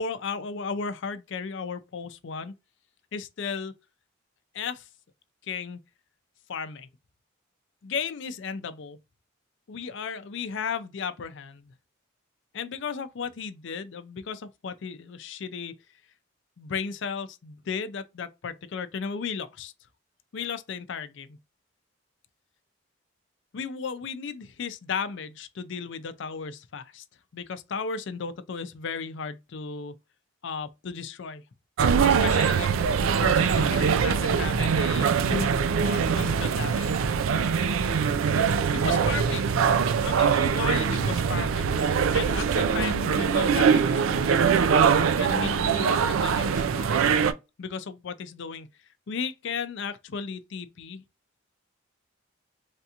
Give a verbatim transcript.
our, our, our hard carry, our post one, is still F King farming. Game is endable. We are we have the upper hand. And because of what he did, uh, because of what he shitty brain cells did at that particular tournament, we lost. We lost the entire game. We wa- we need his damage to deal with the towers fast because towers in Dota two is very hard to uh to destroy, especially if you have a lane that doesn't have everything to damage. He was farming. He was farming. They actually because of what he's doing, we can actually T P